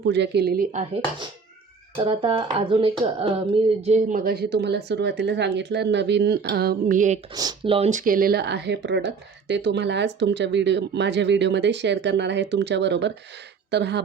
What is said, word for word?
पूजा केलेली आहे। तर आता अजून एक मी जे मगाशी तुम्हाला सुरुवातीला सांगितलं नवीन मी एक लॉन्च केलेलं आहे प्रोडक्ट, ते तुम्हाला आज तुमच्या व्हिडिओ माझ्या व्हिडिओमध्ये शेअर करणार आहे तुमच्याबरोबर। तर हा